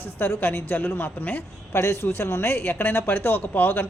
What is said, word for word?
ఇస్తారు, కానీ జల్లులు మాత్రమే పడే సూచనలు ఉన్నాయి. ఎక్కడైనా పడితే ఒక పావు గంట